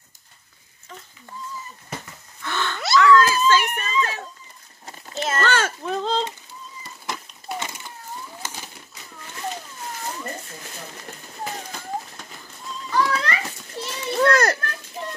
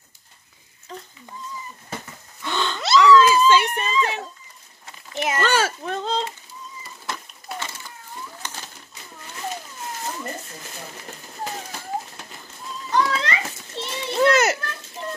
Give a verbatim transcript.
I heard it say something. Yeah. Look, Willow. I'm missing something. Oh, that's cute. Look.